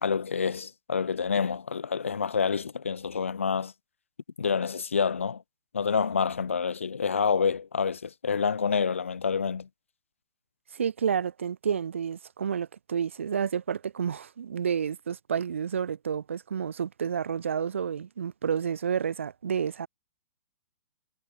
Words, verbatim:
a lo que es, a lo que tenemos, al- al- es más realista, pienso yo, es más de la necesidad, ¿no? No tenemos margen para elegir, es A o B a veces, es blanco o negro, lamentablemente. Sí, claro, te entiendo y es como lo que tú dices, hace parte como de estos países, sobre todo pues como subdesarrollados o en un proceso de, resa- de desarrollo.